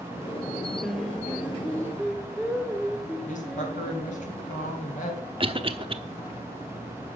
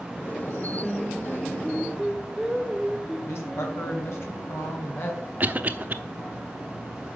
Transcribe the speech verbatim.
Miss Parker and Mister Tom met.